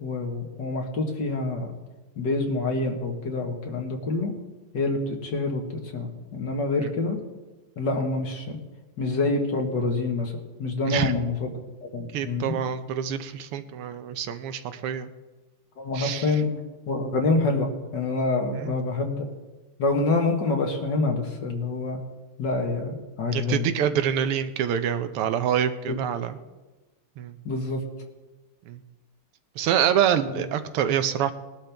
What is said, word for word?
و- ومحطوط فيها بيز معين أو كده أو الكلام ده كله، هي اللي بتتشهر وبتتسمع. إنما غير كده لا، هما مش مش زي بتوع البرازيل مثلا، مش ده نوعهم المفضل طبعا، أكيد فاهمني. طبعا البرازيل في الفونك ما بيسموش حرفيا. هما حرفيا أغانيهم حلوة يعني، أنا مم. ب- بحب، رغم إن أنا ممكن مبقاش فاهمها، بس اللي هو لا، هي هي عاجباني. بتديك أدرينالين كده جامد على هايب كده على. مم. بالظبط. مم. بس أنا بقى ال- أكتر إيه الصراحة